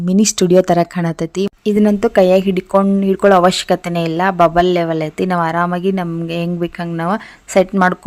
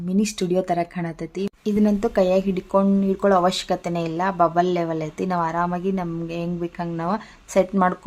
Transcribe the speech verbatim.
Mini studio ತರ ಕಾಣತೈತಿ. ಇದನ್ನಂತೂ ಕೈಯಾಗಿ ಹಿಡ್ಕೊಂಡು ಹಿಡ್ಕೊಳ್ಳೋ ಅವಶ್ಯಕತೆನೇ ಇಲ್ಲ. ಬಬಲ್ ಲೆವೆಲ್ ಐತಿ. ನಾವು ಆರಾಮಾಗಿ ನಮ್ಗೆ ಹೆಂಗ್ ಬೇಕಂಗೆ ನಾವು ಸೆಟ್ ಮಾಡ್ಕೊಂಡು